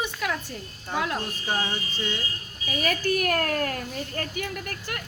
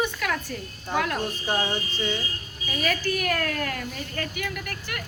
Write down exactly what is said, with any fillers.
পুরস্কার আছে বলো পুরস্কার হচ্ছে এই এটিএম এটিএমটা দেখছো